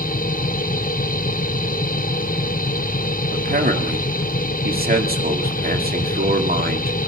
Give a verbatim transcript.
Apparently, he sensed what was passing through her mind.